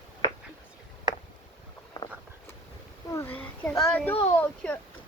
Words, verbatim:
Oh, euh, d'eau que